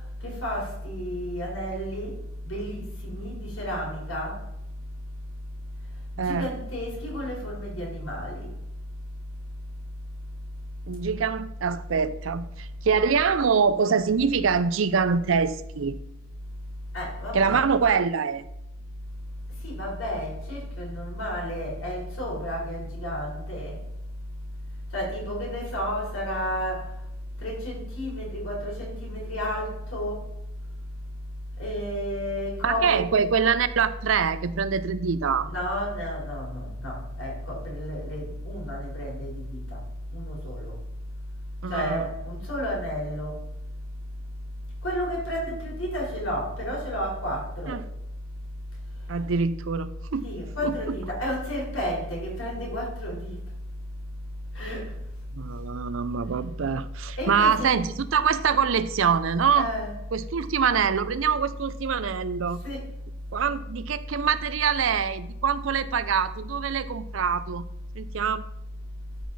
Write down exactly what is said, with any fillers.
che fa sti anelli bellissimi di ceramica, eh. giganteschi con le forme di animali. Gigan... Aspetta, chiariamo cosa significa giganteschi, eh, che la mano quella è. Sì, vabbè, il cerchio è normale, è il sopra che è gigante, cioè tipo, che ne so, sarà tre centimetri, quattro centimetri alto. E ah, che è que quell'anello a tre che prende tre dita? No, no, no, no, no. Ecco, le, le, una ne prende di dita, uno solo, cioè mm. un solo anello. Quello che prende più dita ce l'ho, però ce l'ho a quattro. Mm. Addirittura. Sì, quattro dita. È un serpente che prende quattro dita. No, no, ma vabbè. E ma così... senti, tutta questa collezione, no? Eh. Quest'ultimo anello, prendiamo quest'ultimo anello. Sì. Di che, che materiale è? Di quanto l'hai pagato? Dove l'hai comprato? Sentiamo.